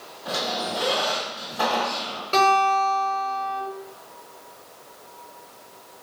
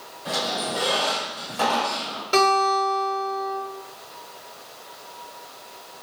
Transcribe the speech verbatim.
(no speech)